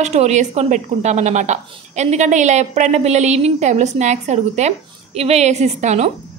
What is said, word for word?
Store చేసుకొని పెట్టుకుంటాం అన్నమాట. ఎందుకంటే ఇలా ఎప్పుడైనా పిల్లలు ఈవినింగ్ టైంలో స్నాక్స్ అడిగితే ఇవే వేసిస్తాను.